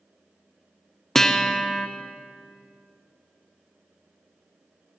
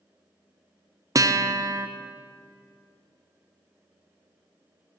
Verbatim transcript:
(no speech)